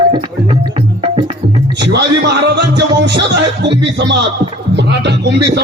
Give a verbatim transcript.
शिवाजी महाराजांचे वंशज आहेत कुंभी समाज, मराठा कुंभी समाज.